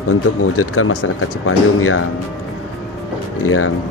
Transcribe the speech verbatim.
untuk mewujudkan masyarakat Cipayung yang yang